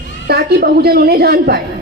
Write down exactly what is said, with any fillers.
ताकि बहुजन उन्हें जान पाए।